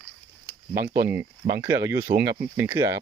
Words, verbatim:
บางต้นบางเครือก็อยู่สูงครับเป็นเครือครับ